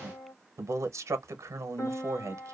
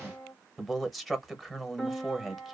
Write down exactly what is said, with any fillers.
The bullet struck the colonel in the forehead,